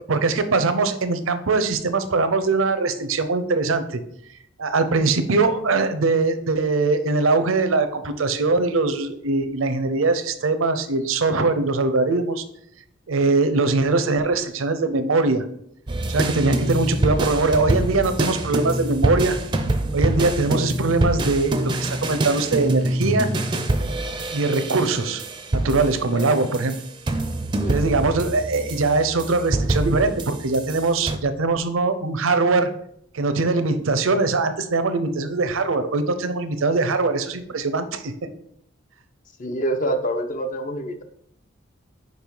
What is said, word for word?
Porque es que pasamos, en el campo de sistemas pasamos de una restricción muy interesante. Al principio, de, de, en el auge de la computación y, los, y la ingeniería de sistemas y el software y los algoritmos, eh, los ingenieros tenían restricciones de memoria, o sea que tenían que tener mucho cuidado por memoria. Hoy en día no tenemos problemas de memoria, hoy en día tenemos problemas de lo que está comentando usted, de energía y de recursos naturales como el agua, por ejemplo. Entonces, digamos, ya es otra restricción diferente porque ya tenemos, ya tenemos uno, un hardware que no tiene limitaciones. Antes teníamos limitaciones de hardware, hoy no tenemos limitaciones de hardware, eso es impresionante. Sí, exactamente, no tenemos limitaciones.